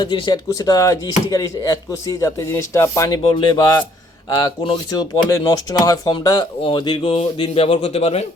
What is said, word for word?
জিনিস অ্যাড করছি, এটা যে স্টিকার অ্যাড করছি যাতে জিনিসটা পানি পড়লে বা কোনো কিছু পড়লে নষ্ট না হয়, ফর্মটা দীর্ঘদিন ব্যবহার করতে পারবেন।